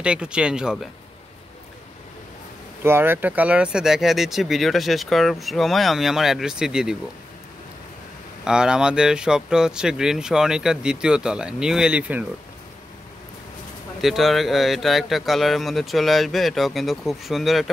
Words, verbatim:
এটা একটু চেঞ্জ হবে। তো আরও একটা কালার আছে, দেখাই দিচ্ছি। ভিডিওটা শেষ করার সময় আমি আমার অ্যাড্রেসটি দিয়ে দিব। আর আমাদের শপটা হচ্ছে গ্রিন স্বর্ণিকা দ্বিতীয় তলায়, নিউ এলিফ্যান্ট রোড। এটার এটা একটা কালারের মধ্যে চলে আসবে, এটাও কিন্তু খুব সুন্দর একটা